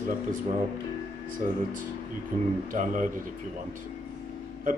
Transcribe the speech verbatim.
it up as well so that you can download it if you want.